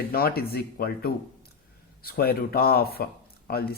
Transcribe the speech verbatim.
Z naught is equal to square root of all the